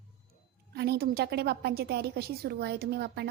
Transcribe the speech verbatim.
आणि तुमच्याकडे बाप्पांची तयारी कशी सुरू आहे? तुम्ही बाप्पांना